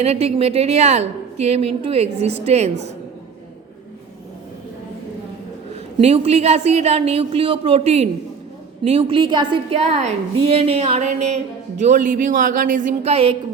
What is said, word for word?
genetic material came into existence. Nucleic acid और nucleoprotein. Nucleic acid क्या है? DNA, RNA, जो लिविंग ऑर्गेनिज्म का एक